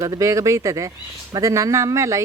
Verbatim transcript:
ಅದು ಬೇಗ ಬೇಯ್ತದೆ. ಮತ್ತು ನನ್ನ ಅಮ್ಮ ಎಲ್ಲ